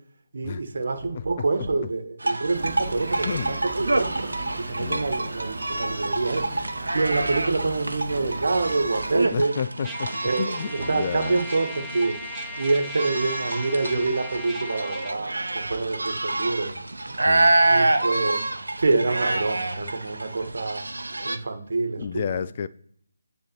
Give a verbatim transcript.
y, y se basa un poco eso, de, de pura empresa por eso, que se mete en la librería. Y en la película pone un niño delgado, guapete, eh, o sea, cambia en todo sentido. Y este le dio una amiga, yo vi la película, la verdad, después de haber visto el libro. Y pues, sí, era una broma, era como una cosa infantil. Ya, es que